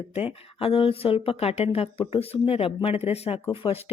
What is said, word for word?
ಅದರಲ್ಲಿ ಸ್ವಲ್ಪ ಕಾಟನ್ಗೆ ಹಾಕ್ಬಿಟ್ಟು ಸುಮ್ಮನೆ ರಬ್ ಮಾಡಿದ್ರೆ ಸಾಕು. ಫಸ್ಟ್